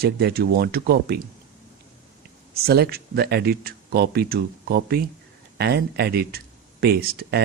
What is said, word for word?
check that you want to copy. Select the edit copy to copy and edit paste.